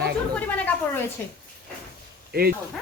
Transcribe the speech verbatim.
প্রচুর পরিমাণে কাপড় রয়েছে এই